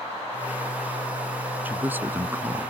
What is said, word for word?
Du bist halt im Korb.